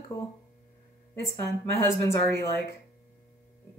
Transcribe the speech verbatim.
Cool. It's fun. My husband's already like